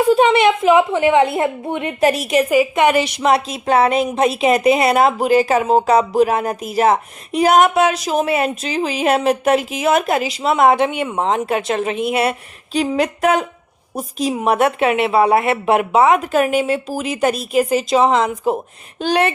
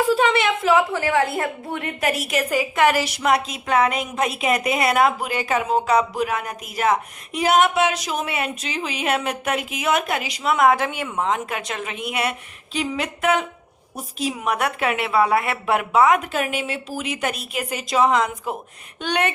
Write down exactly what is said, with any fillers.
सुधा में अब फ्लॉप होने वाली है बुरी तरीके से करिश्मा की प्लानिंग। भाई कहते हैं ना, बुरे कर्मों का बुरा नतीजा। यहाँ पर शो में एंट्री हुई है मित्तल की और करिश्मा मैडम ये मान कर चल रही हैं कि मित्तल उसकी मदद करने वाला है, बर्बाद करने में पूरी तरीके से चौहान को। लेकिन